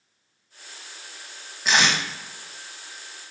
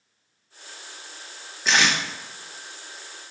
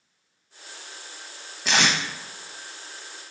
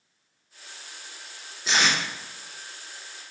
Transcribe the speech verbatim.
(no speech)